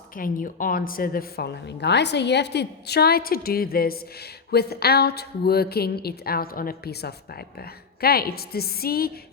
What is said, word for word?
Can you answer the following, guys? So you have to try to do this without working it out on a piece of paper. Okay, it's to see